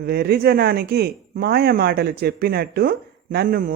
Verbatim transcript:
వెర్రి జనానికి మాయ మాటలు చెప్పినట్టు నన్ను